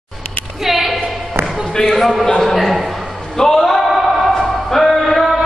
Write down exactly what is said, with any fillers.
Ok. Ok, không? Go.